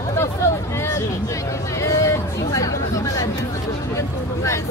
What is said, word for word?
Attention, euh, tu vas y avoir des maladies.